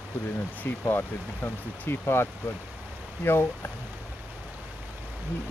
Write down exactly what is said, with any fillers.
put it in a teapot, it becomes a teapot. But you know, he,